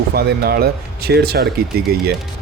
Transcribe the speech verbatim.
ਪ੍ਰੂਫਾਂ ਦੇ ਨਾਲ ਛੇੜਛਾੜ ਕੀਤੀ ਗਈ ਹੈ।